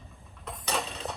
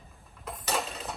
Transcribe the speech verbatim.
(no speech)